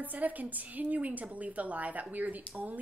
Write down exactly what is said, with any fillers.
Instead of continuing to believe the lie that we're the only